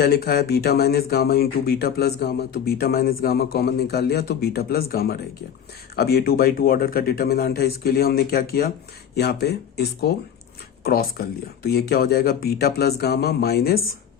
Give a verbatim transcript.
लिखा है beta minus gamma into beta plus gamma, तो बीटा माइनस गामा कॉमन निकाल लिया तो बीटा प्लस गामा रह गया। अब ये टू बाई टू ऑर्डर का डिटर्मिनेंट है, इसके लिए हमने क्या किया, यहाँ पे इसको क्रॉस कर लिया, तो ये क्या हो जाएगा बीटा प्लस गामा माइनस